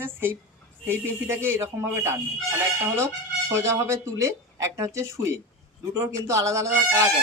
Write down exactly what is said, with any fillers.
সেই সেই পেশিটাকে এরকমভাবে টানবে। তাহলে একটা হলো সোজাভাবে তুলে, একটা হচ্ছে শুয়ে, দুটোর কিন্তু আলাদা আলাদা কাজ আছে।